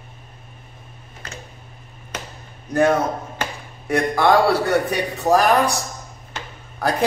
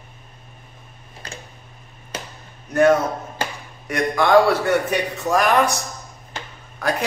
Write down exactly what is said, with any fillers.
Now, if I was going to take a class, I can't